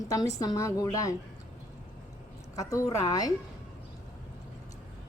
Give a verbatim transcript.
Tamis ng mga gulay. Katuray,